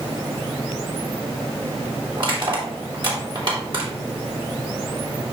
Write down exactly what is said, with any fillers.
(no speech)